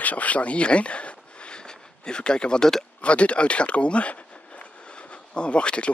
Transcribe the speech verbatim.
Afslaan hierheen. Even kijken wat dit, waar dit uit gaat komen. Oh, wacht, ik loop